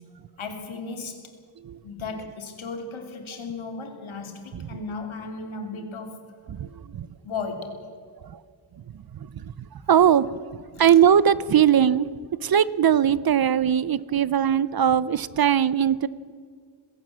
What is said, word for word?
I finished that historical fiction novel last week and now I am in a bit of void. Oh, I know that feeling. It's like the literary equivalent of staring into